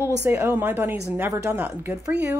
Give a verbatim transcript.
People will say, oh, my bunny's never done that. Good for you.